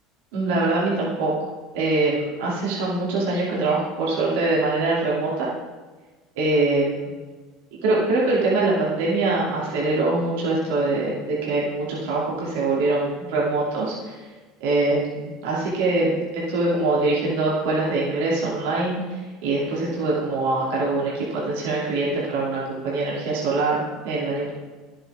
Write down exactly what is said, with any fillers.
La verdad, a mí tampoco. Eh, hace ya muchos años que trabajo, por suerte, de manera remota. Eh, y creo, creo que el tema de la pandemia aceleró mucho esto de, de que hay muchos trabajos que se volvieron remotos. Eh, Así que estuve como dirigiendo escuelas de inglés online y después estuve como a cargo de un equipo de atención al cliente para una compañía de energía solar en el